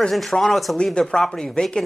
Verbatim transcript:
in Toronto to leave their property vacant.